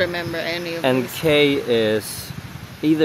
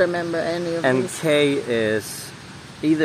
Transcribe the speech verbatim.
remember any of and these. K is